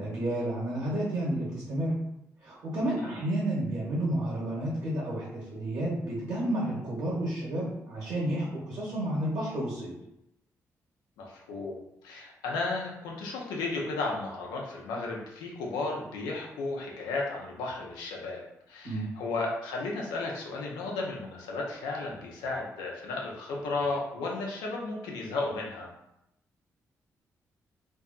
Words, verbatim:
أجيال عن العادات يعني اللي بتستمر. وكمان أحيانا بيعملوا مهرجانات كده أو احتفاليات بتجمع الكبار والشباب عشان يحكوا قصصهم عن البحر والصيد. مفهوم. أنا كنت شُفت فيديو كده عن مهرجان في المغرب فيه كبار بيحكوا حكايات عن البحر للشباب. مم. هو خلّيني أسألك سؤال، النوع ده من المناسبات فعلًا بيساعد في نقل الخبرة والّا الشباب ممكن يزهقوا منها؟